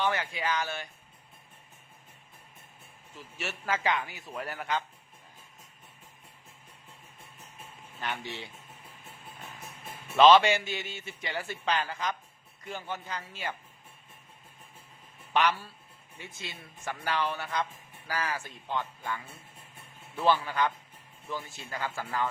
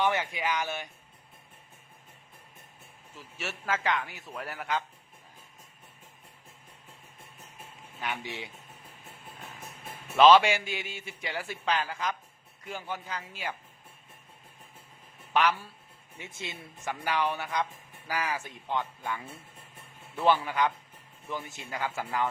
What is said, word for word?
เอามาจาก เค อาร์ เลยจุดยึดหน้ากากนี่สวยเลยนะครับงานดีล้อเบน ดี ดี สิบเจ็ดและสิบแปดนะครับเครื่องค่อนข้างเงียบปั๊มนิชินสำเนานะครับหน้าสี่พอร์ตหลังด้วงนะครับด้วงนิชินนะครับสำเนา